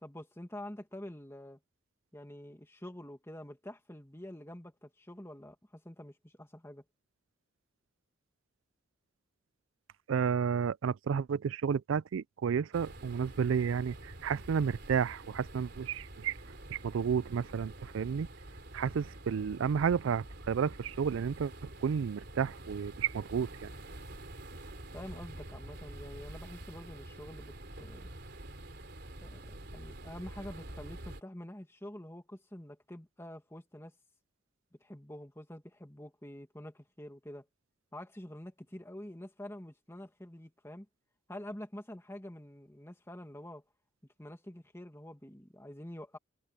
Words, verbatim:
طب بص، انت عندك طيب ال يعني الشغل وكده، مرتاح في البيئة اللي جنبك بتاعت الشغل، ولا حاسس انت مش مش احسن حاجة؟ آه انا بصراحه بقيت الشغل بتاعتي كويسه ومناسبه ليا يعني. حاسس ان انا مرتاح وحاسس ان انا مش مش مش مضغوط مثلا، انت فاهمني. حاسس بال اهم حاجه في خلي بالك في الشغل ان انت تكون مرتاح ومش مضغوط يعني. فاهم قصدك عامة. يعني انا بحس برضه ان الشغل بت يعني اهم حاجة بتخليك مرتاح من ناحية الشغل هو قصة انك تبقى في وسط ناس بتحبهم، في وسط ناس بيحبوك بيتمنوا لك الخير وكده. عكس شغلانات كتير قوي الناس فعلا مش بتتمنى الخير ليك، فاهم؟ هل قابلك مثلا حاجة من الناس فعلا اللي هو ما بتتمناش ليك الخير، اللي هو بي... عايزين يوقعوا